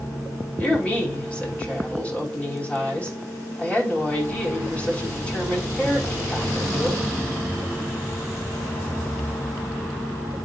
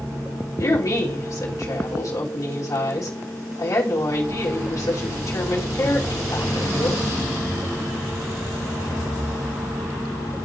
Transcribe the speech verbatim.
"Dear me," said Traddles, opening his eyes, "I had no idea you were such a determined pair to Copperfield."